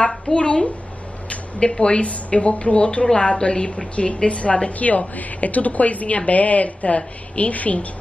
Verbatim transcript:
por um. Depois eu vou pro outro lado ali, porque desse lado aqui, ó, é tudo coisinha aberta, enfim,